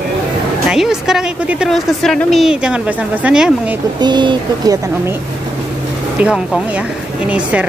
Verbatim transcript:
Nah yuk sekarang ikuti terus keseruan Umi. Jangan bosan-bosan ya mengikuti kegiatan Umi di Hong Kong ya. Ini share